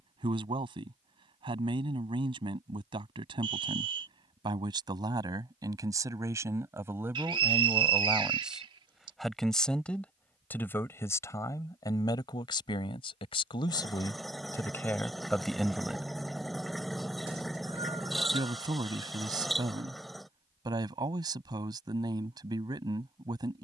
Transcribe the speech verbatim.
who was wealthy, had made an arrangement with Doctor Templeton, by which the latter, in consideration of a liberal annual allowance, had consented to devote his time and medical experience exclusively to the care of the invalid. You have authority for this spelling, but I have always supposed the name to be written with an